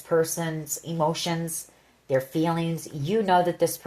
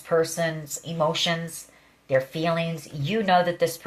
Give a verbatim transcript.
person's emotions, their feelings. You know that this